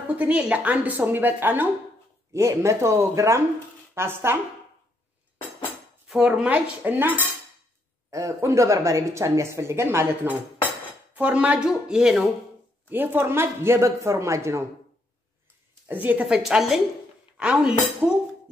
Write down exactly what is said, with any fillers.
ኩትኔ ለአንድ ሰው የሚበቃ ነው የ100 ግራም ፓስታ ፎርማጅ እና ቁንዶ በርበሬ ብቻ የሚያስፈልገን ማለት ነው ፎርማጁ ይሄ ነው ይሄ ፎርማጅ የበግ ፎርማጅ ነው እዚህ የተፈጫለኝ አሁን ልኩ